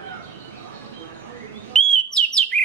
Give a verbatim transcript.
(no speech)